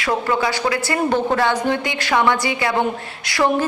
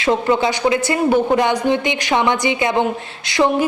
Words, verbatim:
শোক প্রকাশ করেছেন বহু রাজনৈতিক, সামাজিক এবং সঙ্গীত